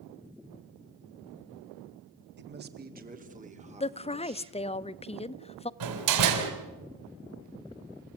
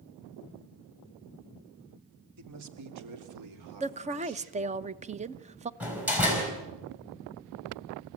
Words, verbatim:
It must be dreadfully hot. The Christ, they all repeated.